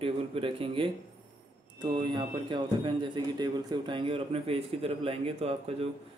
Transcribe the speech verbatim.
table पे रखेंगे तो यहाँ पर क्या होता है फ्रेंड, जैसे कि टेबल से उठाएंगे और अपने फेस की तरफ लाएंगे तो आपका जो